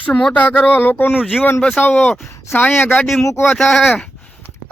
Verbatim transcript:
મોટા કરો, લોકોનું જીવન બસાવો, સાંયે ગાડી મૂકવા થાય,